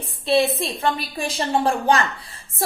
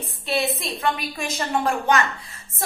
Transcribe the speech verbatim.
K C from equation number one. So